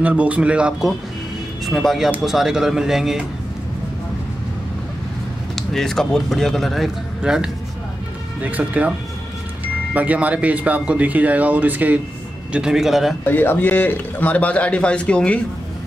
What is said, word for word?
Box मिलेगा आपको, इसमें बाकी आपको सारे कलर मिल जाएंगे। ये इसका बहुत बढ़िया कलर है, एक रेड, देख सकते हैं आप। बाकी हमारे पेज पे आपको दिख ही जाएगा और इसके जितने भी कलर हैं ये। अब ये हमारे पास आई डी फाइव की होंगी,